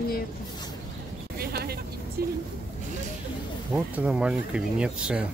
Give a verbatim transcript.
Вот она, маленькая Венеция.